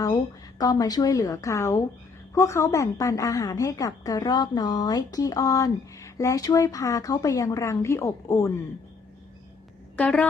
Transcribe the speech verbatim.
ก็มาช่วยเหลือเขาพวกเขาแบ่งปันอาหารให้กับกระรอกน้อยขี้อ้อนและช่วยพาเขาไปยังรังที่อบอุ่นกระร